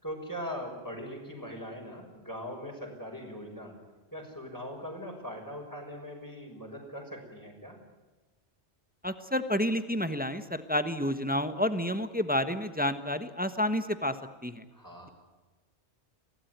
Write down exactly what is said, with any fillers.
तो क्या पढ़ी लिखी महिलाएं ना गांव में सरकारी योजना या सुविधाओं का भी ना फायदा उठाने में भी मदद कर सकती हैं क्या? अक्सर पढ़ी लिखी महिलाएं सरकारी योजनाओं और नियमों के बारे में जानकारी आसानी से पा सकती हैं। हाँ।